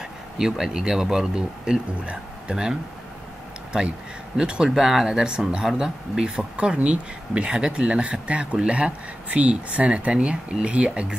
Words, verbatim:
يبقى الإجابة برضو الأولى. تمام. طيب ندخل بقى على درس النهاردة بيفكرني بالحاجات اللي أنا خدتها كلها في سنة تانية اللي هي أجزاء